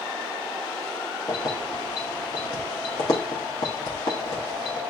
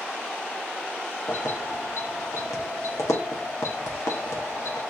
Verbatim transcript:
(no speech)